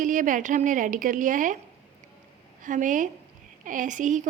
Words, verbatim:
के लिए बैटर हमने रेडी कर लिया है। हमें ऐसी ही